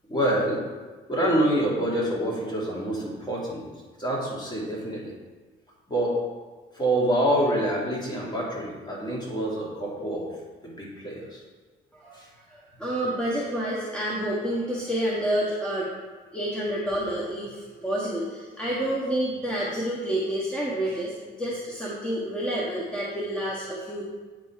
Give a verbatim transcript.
Well, without knowing your budget or what features are most important, it's hard to say definitely. But for overall reliability and battery, I'd lean towards a couple of the big players. Uh, budget wise, I'm hoping to stay under uh, eight hundred dollars if possible. I don't need the absolute latest and greatest, just something reliable that will last a few.